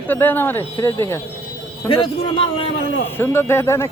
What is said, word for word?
দেন আমারে ফ্রেশ দেখে সুন্দর দেখে দেন